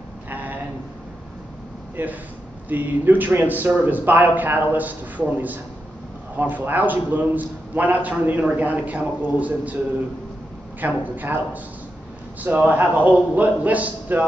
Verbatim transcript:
And if the nutrients serve as biocatalysts to form these harmful algae blooms, why not turn the inorganic chemicals into chemical catalysts? So I have a whole li list. Uh,